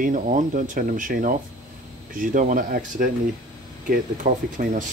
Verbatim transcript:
On, don't turn the machine off, because you don't want to accidentally get the coffee cleaner